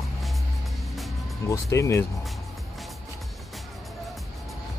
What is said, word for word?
Gostei mesmo.